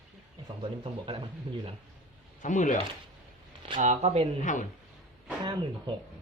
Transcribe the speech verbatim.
สองตัวนี้ต้องบวกกันแล้วมั้งอยู่หลังสามหมื่นเลยเหรออ่าก็เป็นห้าหมื่นห้าหมื่นหก